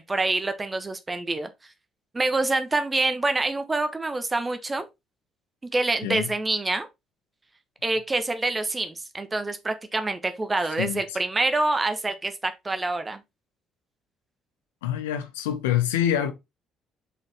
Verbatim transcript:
por ahí lo tengo suspendido. Me gustan también, bueno, hay un juego que me gusta mucho, que le- ¿Ya? desde niña, eh, que es el de los Sims. Entonces prácticamente he jugado desde el Sims. primero hasta el que está actual ahora. Ah, ya, súper, sí. ah,